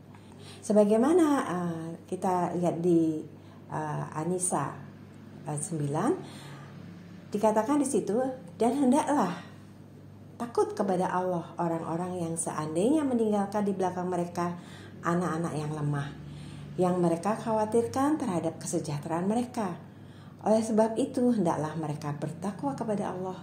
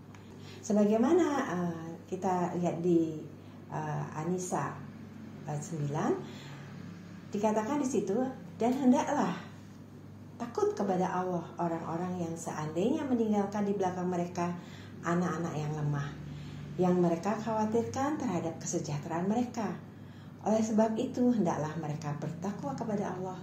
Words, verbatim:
Sebagaimana uh, kita lihat di uh, An-Nisa ayat sembilan, dikatakan di situ, dan hendaklah takut kepada Allah orang-orang yang seandainya meninggalkan di belakang mereka anak-anak yang lemah, yang mereka khawatirkan terhadap kesejahteraan mereka. Oleh sebab itu, hendaklah mereka bertakwa kepada Allah